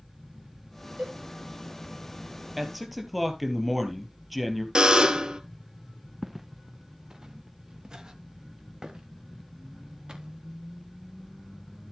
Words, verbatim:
At six o'clock in the morning, January